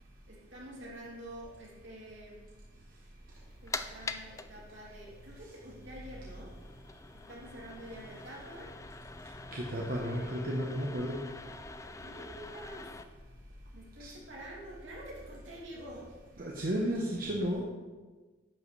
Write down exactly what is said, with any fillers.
Estamos cerrando este, esta etapa de, creo que se cumplió ayer, ¿no? Estamos cerrando ya la etapa. ¿Qué etapa? No me acuerdo. Me estoy separando, claro que te corté, Diego. ¿Sí me habías dicho no?